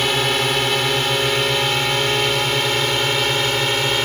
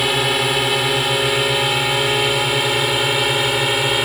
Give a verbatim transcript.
(no speech)